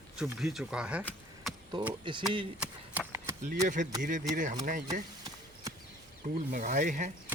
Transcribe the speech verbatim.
चुभ भी चुका है। तो इसी लिए फिर धीरे धीरे हमने ये टूल मंगाए हैं।